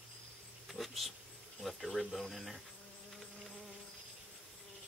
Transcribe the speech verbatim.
Oops, left a rib bone in there.